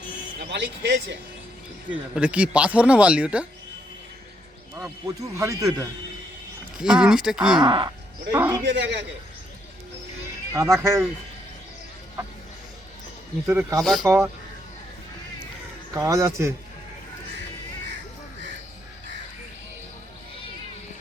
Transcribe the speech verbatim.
বালি খেয়েছে। ওটা কি পাথর না বালি? ওটা প্রচুর ভারী তো। এটা কি জিনিসটা? কি কাদা খায় ভিতরে, কাদা খাওয়া কাজ আছে।